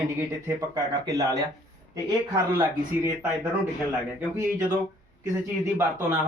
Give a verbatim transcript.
indicate ਇੱਥੇ ਪੱਕਾ ਕਰਕੇ ਲਾ ਲਿਆ ਤੇ ਇਹ ਖਰਨ ਲੱਗੀ ਸੀ, ਰੇਤਾ ਇਧਰ ਨੂੰ ਡਿੱਗਣ ਲੱਗ ਗਿਆ, ਕਿਉਂਕਿ ਇਹ ਜਦੋਂ ਕਿਸੇ ਚੀਜ਼ ਦੀ ਵਰਤੋਂ ਨਾ